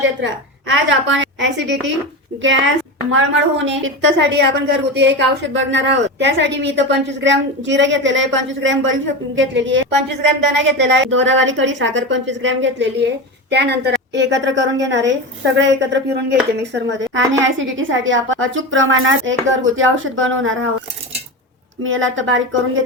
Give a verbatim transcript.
जत्रा. आज आपण ऍसिडिटी, गॅस, मळमळ होणे, पित्तासाठी आपण घरगुती एक औषध बघणार आहोत. त्यासाठी मी इथं पंचवीस ग्रॅम जिरं घेतलेलं आहे, पंचवीस ग्रॅम बडीशेप घेतलेली आहे, पंचवीस ग्रॅम दाणा घेतलेला आहे, दोरावाली खडी साखर पंचवीस ग्रॅम घेतलेली आहे. त्यानंतर एकत्र करून घेणार आहे, सगळे एकत्र फिरून घ्यायचे मिक्सर मध्ये. आणि ऍसिडिटी साठी आपण अचूक प्रमाणात एक घरगुती औषध बनवणार आहोत. मी याला आता बारीक करून घेते.